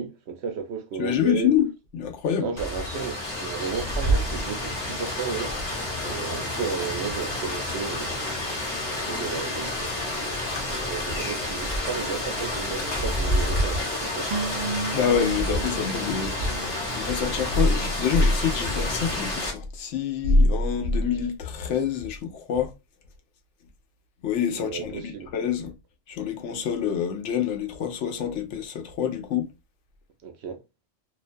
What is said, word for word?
Donc ça, à chaque fois, je commence. Tu l'as jamais fini? Il est incroyable. Non, j'ai avancé. Bah ouais, mais d'après ça il va sortir quoi? D'ailleurs, je sais que j'ai fait ça qui est sorti en deux mille treize, je crois. Oui, il est sorti en deux mille treize. Sur les consoles euh, Gen, les trois cent soixante et P S trois du coup. Ok.